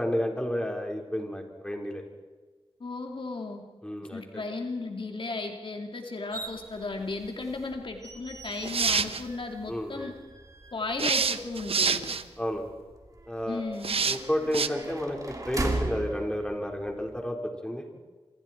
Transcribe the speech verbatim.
రెండు గంటలు వే అయిపోయింది మాకు ట్రైన్ డిలే. ఓహో! హ్మ్. అసలు అక్కడ ట్రైన్ డిలే అయితే ఎంత చిరాకొస్తదో అండి. ఎందుకంటే మనం పెట్టుకున్న టైము, అనుకున్నది హ్మ్. మొత్తం హ్మ్. స్పాయిల్ అయిపోతూ ఉంటుంది. అవును. ఆహ్, హ్మ్. ఇంకోటేంటంటే మనకి ట్రైనొచ్చిందది రెండు, రెండున్నర గంటల తర్వాతొచ్చింది.